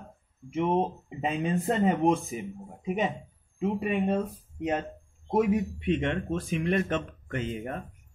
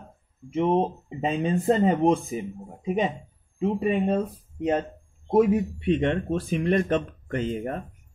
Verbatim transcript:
जो डायमेंशन है वो सेम होगा, ठीक है। टू ट्रायंगल्स या कोई भी फिगर को सिमिलर कब कहिएगा,